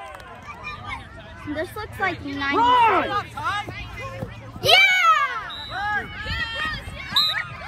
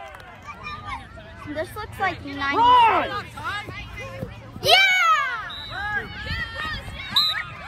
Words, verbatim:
This looks like nine. Run! Yeah!